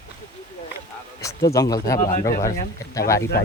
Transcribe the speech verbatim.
यस्तो जङ्गल छ अब हाम्रो घर यता बारी